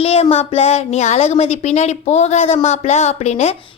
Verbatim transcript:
இல்லையே மாப்பிள்ள, நீ அழகுமதி பின்னாடி போகாத மாப்பிள்ள அப்படின்னு